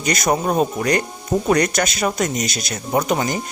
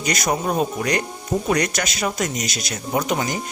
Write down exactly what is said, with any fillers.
সংগ্রহ করে পুকুরে চাষের আওতায় নিয়ে এসেছেন। বর্তমানে